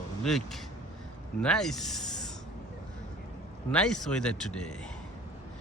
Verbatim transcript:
Look, nice, nice weather today.